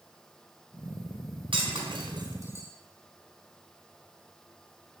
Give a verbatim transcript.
(no speech)